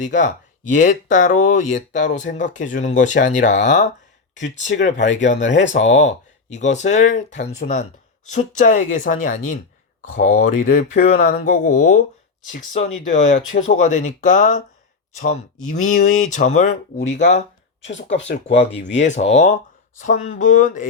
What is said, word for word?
우리가 얘 따로 얘 따로 생각해 주는 것이 아니라 규칙을 발견을 해서 이것을 단순한 숫자의 계산이 아닌 거리를 표현하는 거고, 직선이 되어야 최소가 되니까 점, 임의의 점을 우리가 최소값을 구하기 위해서 선분